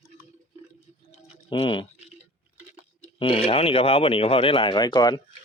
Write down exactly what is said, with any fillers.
อืมอืมเอานี่กะเพราบ่นี่กะเพราได้หลายไว้ก่อน